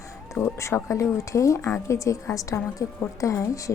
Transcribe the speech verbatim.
তো সকালে উঠেই আগে যে কাজটা আমাকে করতে হয় সে